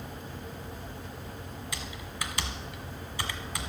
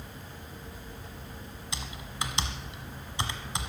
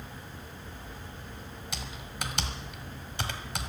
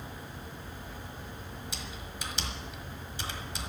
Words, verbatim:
(no speech)